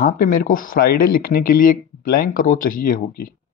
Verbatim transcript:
यहाँ पे मेरे को फ्राइडे लिखने के लिए एक ब्लैंक रो चाहिए होगी।